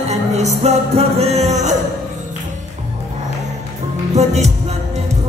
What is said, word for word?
And it's blood prevail, but this blood